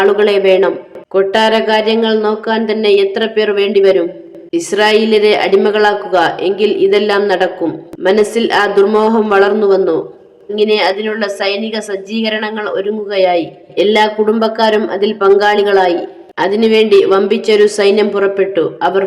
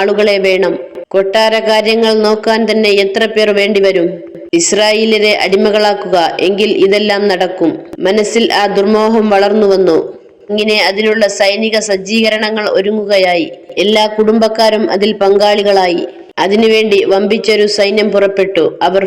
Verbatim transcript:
ആളുകളെ വേണം. കൊട്ടാര കാര്യങ്ങൾ നോക്കാൻ തന്നെ എത്ര പേർ വേണ്ടിവരും? ഇസ്രായേലിനെ അടിമകളാക്കുക, എങ്കിൽ ഇതെല്ലാം നടക്കും. മനസ്സിൽ ആ ദുർമോഹം വളർന്നു വന്നു. ഇങ്ങനെ അതിനുള്ള സൈനിക സജ്ജീകരണങ്ങൾ ഒരുങ്ങുകയായി. എല്ലാ കുടുംബക്കാരും അതിൽ പങ്കാളികളായി. അതിനുവേണ്ടി വമ്പിച്ചൊരു സൈന്യം പുറപ്പെട്ടു. അവർ